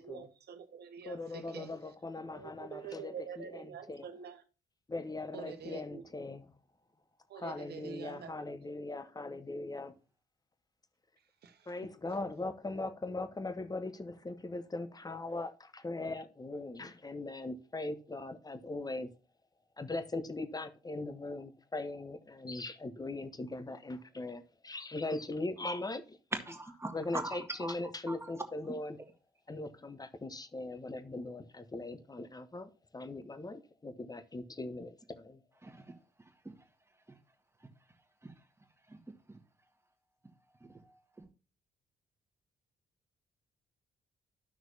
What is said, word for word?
Kododododo bakona mahana makode beki ente. Bediarrekiente. Hallelujah, hallelujah, hallelujah. Praise God. Welcome, welcome, welcome everybody to the Simply Wisdom Power Prayer Room. Amen. Praise God. As always, a blessing to be back in the room praying and agreeing together in prayer. I'm going to mute my mic. We're going to take two minutes to listen to the Lord, and we'll come back and share whatever the Lord has laid on our hearts. So I'll mute my mic. We'll be back in two minutes' time.